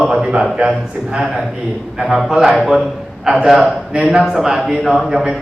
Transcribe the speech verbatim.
ปฏิบัติกันสิบห้านาทีนะครับเพราะหลายคนอาจจะเน้นนั่งสมาธิเนาะยังไม่